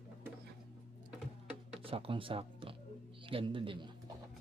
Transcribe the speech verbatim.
Saktong sakto. Ganda din.